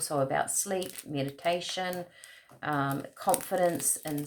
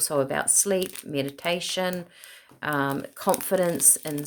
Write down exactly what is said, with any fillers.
also about sleep, meditation, um, confidence in